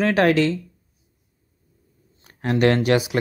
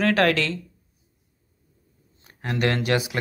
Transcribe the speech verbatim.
unit I D and then just click